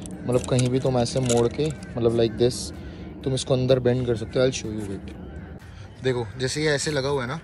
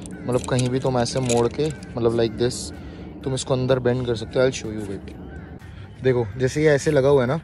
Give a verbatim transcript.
मतलब कहीं भी तुम ऐसे मोड़ के, मतलब लाइक दिस, तुम इसको अंदर बेंड कर सकते हो। I show you. वेट, देखो जैसे ये ऐसे लगा हुआ है ना,